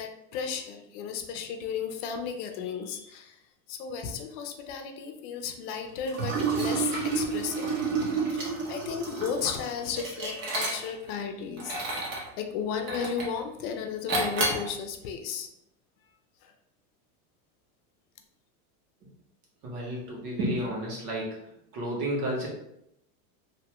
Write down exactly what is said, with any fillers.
that pressure, you know, especially during family gatherings. So, Western hospitality feels lighter but less expressive. I think both styles reflect cultural priorities. Like one value warmth and another value personal space. Well, to be very honest, like clothing culture